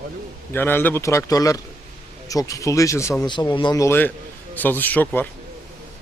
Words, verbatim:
Genelde bu traktörler çok tutulduğu için sanırsam ondan dolayı satış çok var.